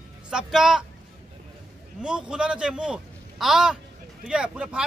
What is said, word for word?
सबका मुंह खुला ना चाहिए, मुंह आ, ठीक है, पूरे